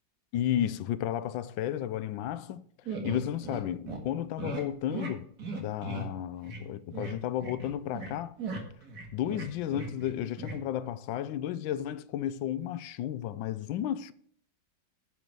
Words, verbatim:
Isso, fui para lá passar as férias agora em março, e você não sabe, quando eu tava voltando da. A gente tava voltando para cá, dois dias antes, de- eu já tinha comprado a passagem, dois dias antes começou uma chuva, mas uma chuva.